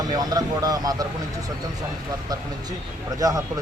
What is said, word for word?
మేమందరం కూడా మా తరపు నుంచి స్వచ్ఛంద సంస్థ తరపు నుంచి ప్రజా హక్కుల